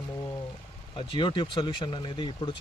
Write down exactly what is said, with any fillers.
ఆ Jio tube solution అనేది ఇప్పుడు